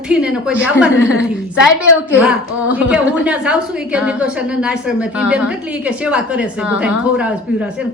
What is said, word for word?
ને કોઈ જવાનું નથી સાહેબ એવું કે કે હું ત્યાં જાઉં છું કે નિર્દોષાનંદ આશ્રમ થી બેન કેટલી કે સેવા કરે છે બધાને ખવડાવે પીવડાવે છે